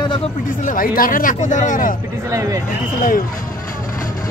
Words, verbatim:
दाखव PTC live. PTC live PTC live